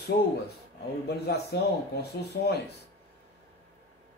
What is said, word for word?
pessoas, a urbanização, construções.